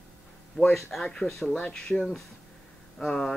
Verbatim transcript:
voice actress selections. Uh,